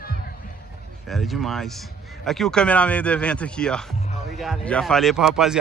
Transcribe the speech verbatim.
Fera demais. Aqui o cameraman do evento aqui, ó. Já falei pra rapaziada.